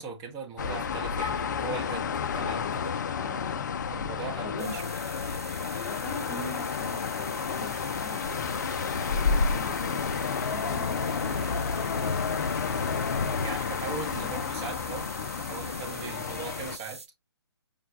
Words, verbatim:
وكده الموضوع اختلف يعني هو الباب الموضوع أروق شوية. يعني بحاول برضه ساعات برضه بحاول أخلي الموضوع كده ساعات